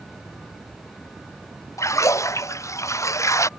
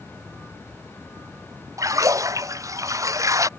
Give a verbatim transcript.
(no speech)